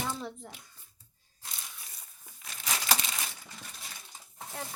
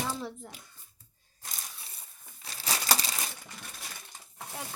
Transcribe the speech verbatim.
Tamam da güzel.